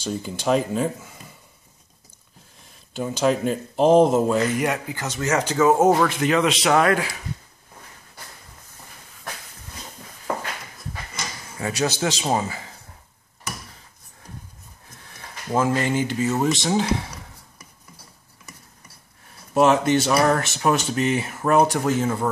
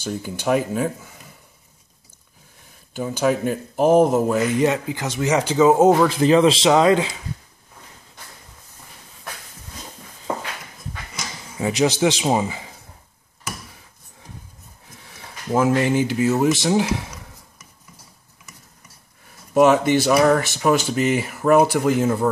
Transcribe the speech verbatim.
so you can tighten it. Don't tighten it all the way yet because we have to go over to the other side. Adjust this one. One may need to be loosened, but these are supposed to be relatively universal.